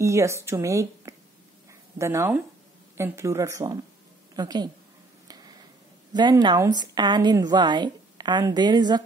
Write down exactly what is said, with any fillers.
es to make the noun in plural form. Okay. When nouns end in Y and there is a